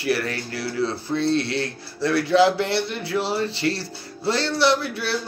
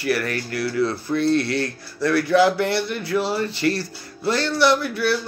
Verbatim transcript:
Shit ain't new to a freak. Let me drop bands and jewel in his teeth. Clean, love me, drip.